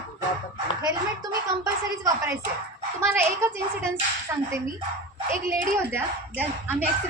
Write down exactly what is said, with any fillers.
Helmet तुम्ही कंपल्सरीच वापरायचे. तुम्हाला एकच इन्सिडेंट सांगते मी. एक लेडी होत्या, ज्या आम्ही ॲक्सिडेंट